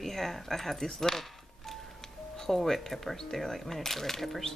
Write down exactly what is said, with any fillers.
We have, I have these little whole red peppers. They're like miniature red peppers.